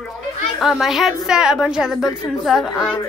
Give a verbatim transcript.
Um, my headset, a bunch of other books and stuff. Um,